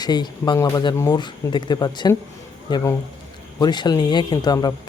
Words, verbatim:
সেই বাংলা বাজার মোড় দেখতে পাচ্ছেন এবং বরিশাল নিয়ে কিন্তু আমরা